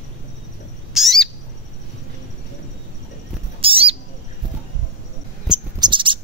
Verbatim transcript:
(no speech)